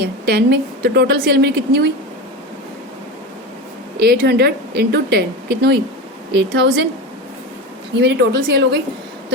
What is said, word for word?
Ten में, तो total sale मेरी कितनी हुई, एट हंड्रेड इंटू टेन कितनी हुई, एट थाउजेंड। ये मेरी टोटल सेल हो गई।